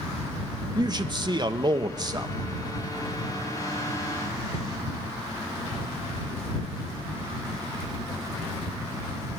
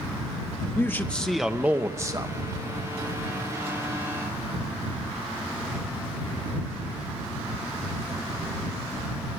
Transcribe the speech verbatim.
You should see our Lord, son.